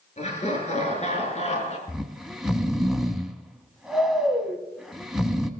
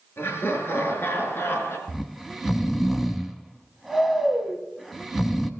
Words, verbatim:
(no speech)